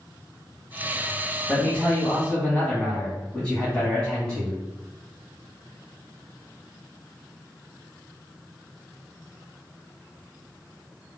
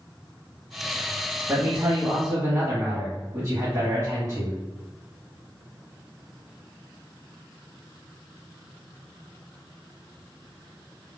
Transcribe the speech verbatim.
Let me tell you also of another matter, which you had better attend to.